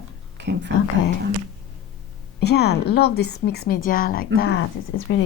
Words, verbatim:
came from. Okay. That, um, yeah, I love this mixed media like mm-hmm. that. It's, it's really